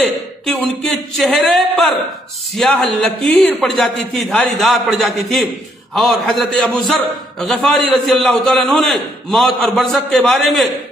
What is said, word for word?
कि उनके चेहरे पर स्याह लकीर पड़ जाती थी, धारीदार पड़ जाती थी। और हजरत अबू ज़र ग़फ़ारी रज़ी अल्लाह तआला अन्हु ने मौत और बरज़ख के बारे में